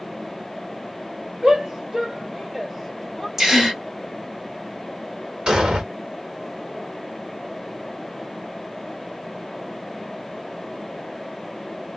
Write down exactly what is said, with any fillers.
(no speech)